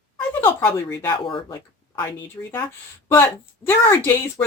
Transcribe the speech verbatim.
I think I'll probably read that, or like I need to read that. But there are days where